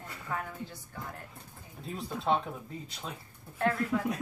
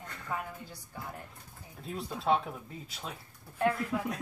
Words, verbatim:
and finally just got it. And he was the talk of the beach, like everybody.